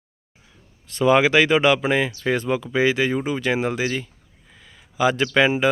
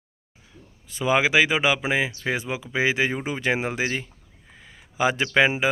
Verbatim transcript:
ਸਵਾਗਤ ਹੈ ਜੀ ਤੁਹਾਡਾ ਆਪਣੇ ਫੇਸਬੁੱਕ ਪੇਜ ਤੇ यूट्यूब चैनल ਤੇ जी। ਅੱਜ ਪਿੰਡ